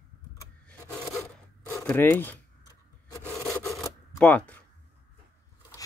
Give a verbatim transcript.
trei, patru.